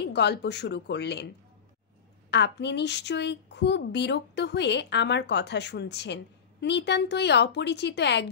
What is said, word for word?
গল্প শুরু করলেন। আপনি নিশ্চয়ই খুব বিরক্ত হয়ে আমার কথা শুনছেন। নিতান্তই অপরিচিত এক